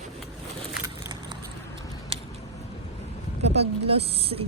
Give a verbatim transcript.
Kapag loss